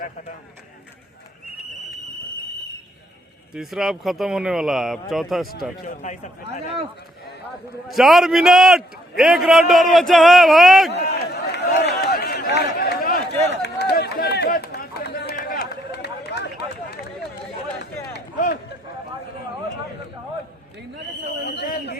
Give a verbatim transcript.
तीसरा अब खत्म होने वाला है, अब चौथा स्टार्ट। चार मिनट एक राउंड और बचा है, भाग।